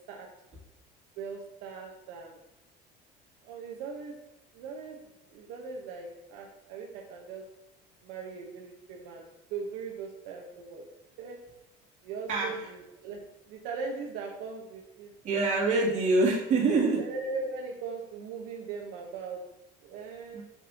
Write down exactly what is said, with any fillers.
start, we'll start. Um, oh, it's always, it's always, it's always like, ah, I wish I can just marry a military man. So during those times, it was, eh, you also Ah, the like the challenges that comes with it. yeah, radio. Eh, when it comes to moving them about, eh,